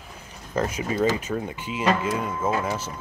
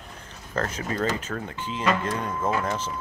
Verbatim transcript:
Car should be ready to turn the key and get in and go and have some